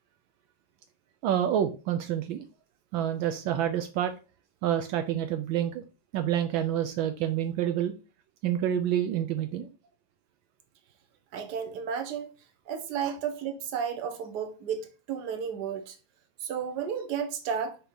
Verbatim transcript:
Uh, oh, constantly. Uh, that's the hardest part. Uh, starting at a blank, a blank canvas uh, can be incredible, incredibly intimidating. I can imagine it's like the flip side of a book with too many words. So when you get stuck,